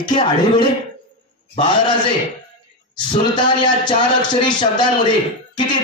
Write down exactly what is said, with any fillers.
इतके आढेवेढे बाळराजे सुलतान या चार अक्षरी शब्दांमध्ये किती